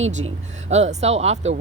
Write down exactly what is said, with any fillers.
changing uh, so often.